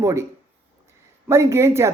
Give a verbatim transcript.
Body. మరి ఇంకేం చేద్దాం?